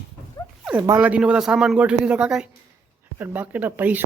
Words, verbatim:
બાલાજીનો બધા સામાન ગોઠવી દીધો કાકાએ, અને બાકીના પૈસા